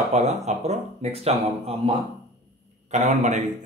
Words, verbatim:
அப்பா தான். அப்புறம் நெக்ஸ்ட் அவங்க அம்மா, கணவன் மனைவி